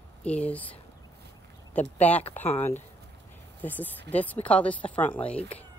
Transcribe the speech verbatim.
is the back pond. This is this we call this the front leg,